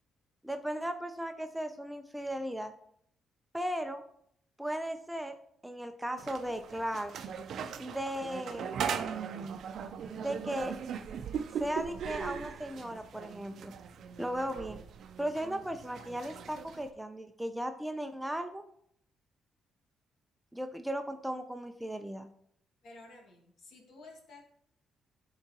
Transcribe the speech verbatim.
Depende de la persona que sea, es una infidelidad, pero puede ser en el caso de, claro, de, de que sea de que a una señora, por ejemplo, lo veo bien. Pero si hay una persona que ya le está coqueteando y que ya tienen algo, yo, yo lo tomo como infidelidad. Pero ahora bien, si tú estás